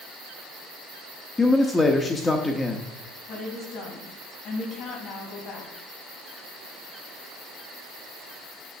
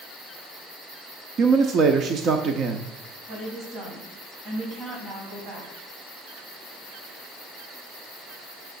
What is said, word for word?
A few minutes later, she stopped again. But it is done, and we cannot now go back.